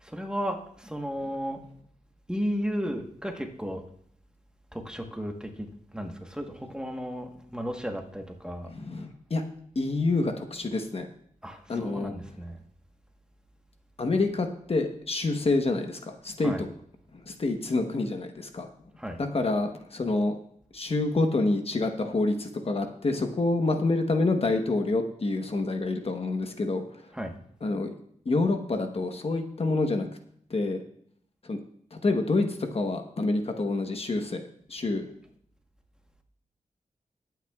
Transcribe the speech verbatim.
それはその イーユー が結構特色的なんですか？それと他の、まあ、ロシアだったりとか。いや イーユー が特殊ですね。あ、そうなんですね。アメリカって州制じゃないですか。ステイト、はい、ステイツの国じゃないですか、はい、だからその州ごとに違った法律とかがあって、そこをまとめるための大統領っていう存在がいると思うんですけど、はい、あのヨーロッパだとそういったものじゃなくて、その例えばドイツとかはアメリカと同じ州制州